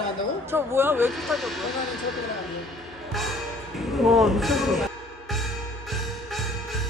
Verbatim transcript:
너? 저 뭐야? 왜 이렇게 타죠? 나는 저도 와 미쳤어.